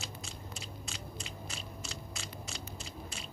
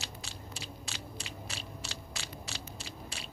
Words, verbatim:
(no speech)